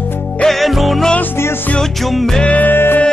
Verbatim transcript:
en unos dieciocho meses.